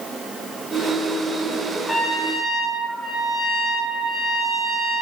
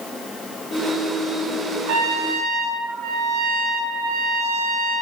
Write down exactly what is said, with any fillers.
(no speech)